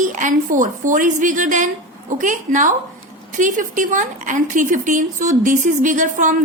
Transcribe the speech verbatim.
and four. four is bigger than, okay, now three fifty-one and three fifteen. So this is bigger from